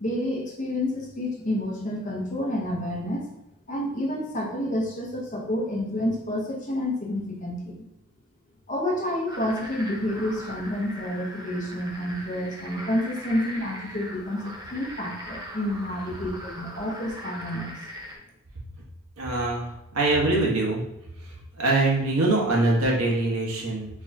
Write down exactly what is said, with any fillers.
Daily experiences teach emotional control and awareness, and even subtly the stress or support influence perception and significantly. Over time, positive behavior strengthens uh, reputation and trust, and consistency in attitude becomes a key factor in navigating the office dynamics. Uh, I agree with you. And you know, another daily relation